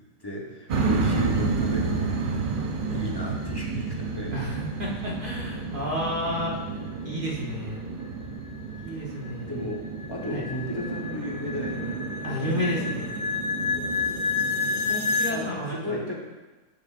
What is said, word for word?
で嬉しいことでいいなっていう。ああ、いいですね。いいですね。でもあとはこちらさんも有名だよね。あ、有名ですね。こちらさんは